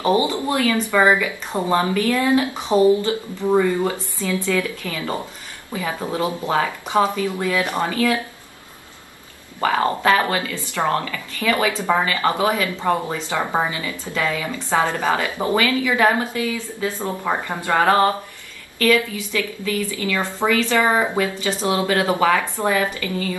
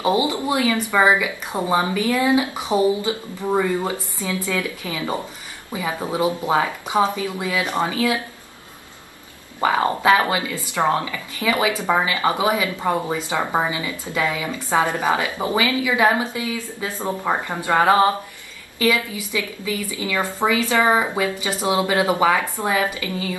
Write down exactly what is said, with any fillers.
Old Williamsburg Colombian Cold Brew Scented Candle. We have the little black coffee lid on it. Wow, that one is strong. I can't wait to burn it. I'll go ahead and probably start burning it today. I'm excited about it. But when you're done with these, this little part comes right off. If you stick these in your freezer with just a little bit of the wax left and you